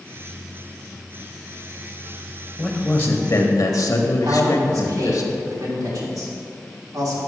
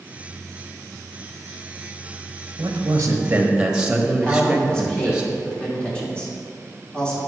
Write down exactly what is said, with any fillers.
What was it then that suddenly I went triggered this? to create with good intentions. Also,